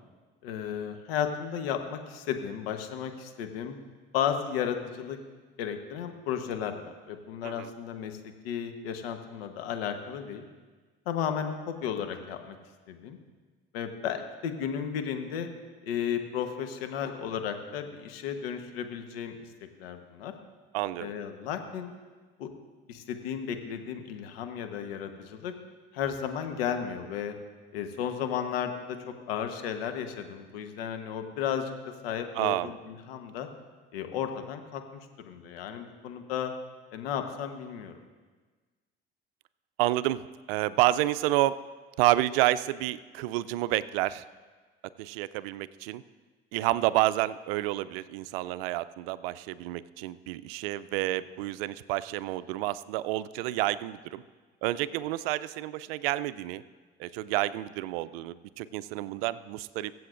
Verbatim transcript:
Eee, hayatımda yapmak istediğim, başlamak istediğim bazı yaratıcılık gerektiren projeler var ve Hı bunlar hı. aslında mesleki yaşantımla da alakalı değil. Tamamen hobi olarak yapmak istediğim ve belki de günün birinde, eee, profesyonel olarak da bir işe dönüştürebileceğim istekler bunlar. Anlıyorum. Eee, lakin bu istediğim, beklediğim ilham ya da yaratıcılık her zaman gelmiyor ve, eee, son zamanlarda da çok ağır şeyler yaşadım. Bu yüzden, hani, o birazcık da sahip A! olduğum ilham da, eee, ortadan kalkmış durumda. Yani, bu konuda, eee, ne yapsam bilmiyorum. Anladım. Eee, bazen insan o tabiri caizse bir kıvılcımı bekler, ateşi yakabilmek için. İlham da bazen öyle olabilir insanların hayatında başlayabilmek için bir işe ve bu yüzden hiç başlayamama durumu aslında oldukça da yaygın bir durum. Öncelikle bunun sadece senin başına gelmediğini, eee, çok yaygın bir durum olduğunu, birçok insanın bundan muzdarip